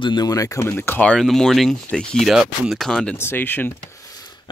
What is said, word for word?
And then when I come in the car in the morning, they heat up from the condensation.